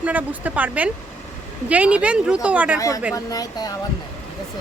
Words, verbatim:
আপনারা বুঝতে পারবেন। যেই নেবেন দ্রুত অর্ডার করবেন।